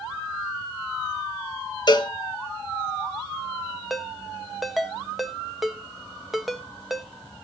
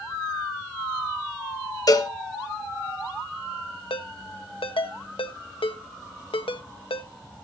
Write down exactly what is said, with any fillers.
(no speech)